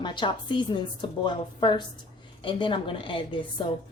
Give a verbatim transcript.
my chopped seasonings to boil first, and then I'm going to add this. So